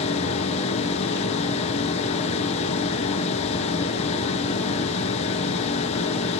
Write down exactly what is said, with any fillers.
(no speech)